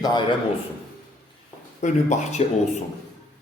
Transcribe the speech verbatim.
dairem olsun. Önü bahçe olsun.